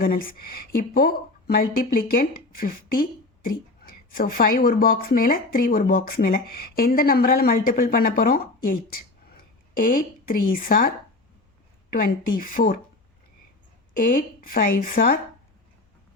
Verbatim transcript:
Organelles. இப்போது multiplicand fifty three. So five ஒரு box மேலே, த்ரீ ஒரு பாக்ஸ் மேலே. எந்த நம்பரால் மல்டிபிள் பண்ண போகிறோம்? Eight. Eight threes are twenty four. Eight fives are